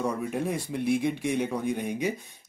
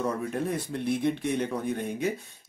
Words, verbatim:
Orbital है, इसमें ligand के इलेक्ट्रॉन ही रहेंगे।